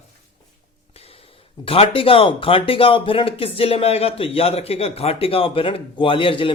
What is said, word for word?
घाटी गांव, घाटी गांव अभ्यारण्य किस जिले में आएगा? तो याद रखिएगा घाटी गांव अभ्यारण्य ग्वालियर जिले